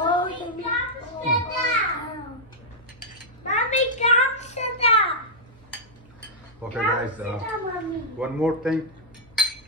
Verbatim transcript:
Oh, Mommy, okay guys, uh, one more thing.